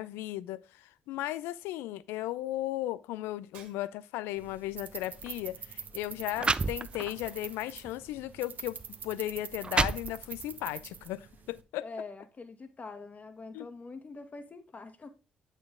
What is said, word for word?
vida. Mas assim, eu, como eu, como eu até falei uma vez na terapia, eu já tentei, já dei mais chances do que o que eu poderia ter dado e ainda fui simpática. É, aquele ditado, né? Aguentou muito e ainda foi simpática.